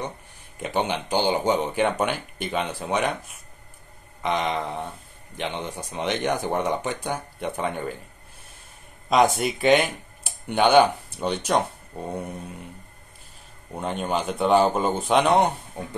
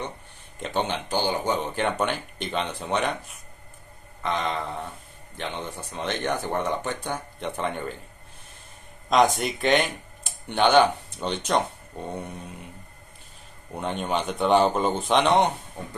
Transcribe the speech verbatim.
que pongan todos los huevos que quieran poner y cuando se mueran a, ya nos deshacemos de ellas, se guarda las puestas y hasta el año que viene. Así que nada, lo dicho, un, un año más de trabajo con los gusanos, un